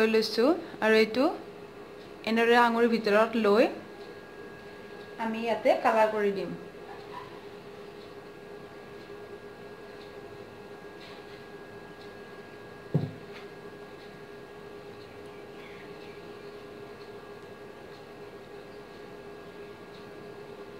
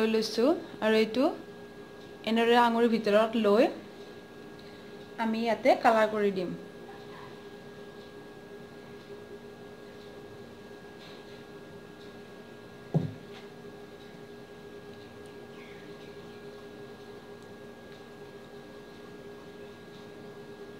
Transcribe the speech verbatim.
লৈছো আৰু এটো এনেৰে আঙুৰ ভিতৰত লৈ আমি ইয়াতে কালাৰ কৰি দিম